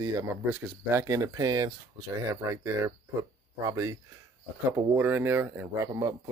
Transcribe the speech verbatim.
The, uh, my brisket's back in the pans, which I have right there. Put probably a cup of water in there and wrap them up and put